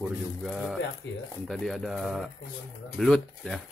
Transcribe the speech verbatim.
juga. Dan tadi ada belut ya.